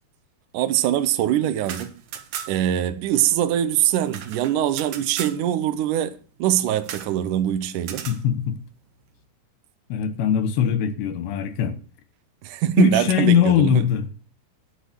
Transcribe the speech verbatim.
Abi sana bir soruyla geldim. Ee, bir ıssız adaya düşsen yanına alacağın üç şey ne olurdu ve nasıl hayatta kalırdın bu üç şeyle? Evet, ben de bu soruyu bekliyordum. Harika. Üç Nereden şey ne bekliyordun? olurdu?